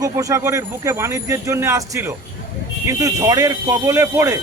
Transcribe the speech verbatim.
উপসাগরের বুকে বাণিজ্যের জন্য আসছিল, কিন্তু ঝড়ের কবলে পড়ে